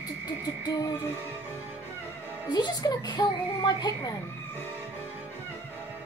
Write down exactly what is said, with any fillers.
Is he just gonna kill all my Pikmin?